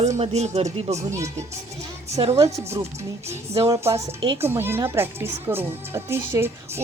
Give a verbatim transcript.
हॉलमधील गर्दी बघून येते. सर्वच ग्रुपनी जवळपास एक महिना प्रॅक्टिस करून अतिशय